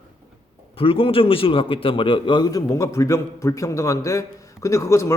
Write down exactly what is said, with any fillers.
불공정 의식을 갖고 있단 말이야. 야, 이거 좀 뭔가 불병, 불평등한데? 근데 그것은